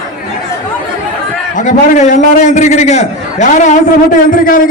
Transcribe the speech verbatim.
அங்க பாருங்க எல்லாரும் எந்திரிக்கிறீங்க, யாரும் அவசரப்பட்டு எந்திரிக்காதீங்க.